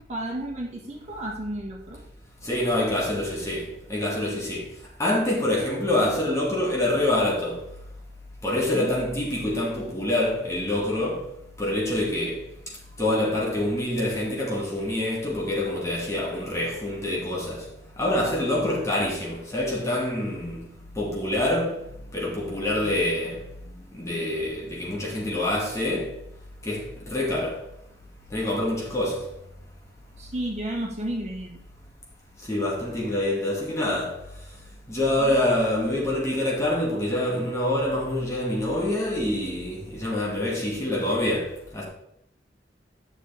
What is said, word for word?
Padres del veinticinco hacen el locro. Sí, no, hay que hacerlo sí, sí. Hay que hacerlo sí, sí. Antes, por ejemplo, hacer el locro era re barato. Por eso era tan típico y tan popular el locro, por el hecho de que toda la parte humilde de Argentina consumía esto porque era, como te decía, un rejunte de cosas. Ahora hacer el locro es carísimo. Se ha hecho tan popular, pero popular de, de, de que mucha gente lo hace, que es re caro. Tenés que comprar muchas cosas. Sí, lleva demasiados ingredientes. Sí, bastante ingredientes. Así que nada. Yo ahora me voy a poner a picar la carne porque ya en una hora más o menos llega mi novia y, y ya me, me va a exigir la comida.